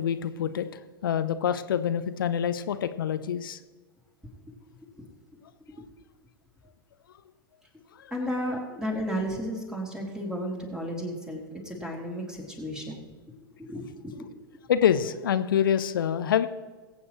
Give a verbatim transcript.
Way to put it. Uh, the cost benefits analyze for technologies. And the, that analysis is constantly evolving technology itself. It's a dynamic situation. It is. I'm curious. Uh, have